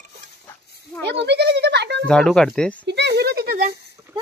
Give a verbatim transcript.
झाडू काढतेस?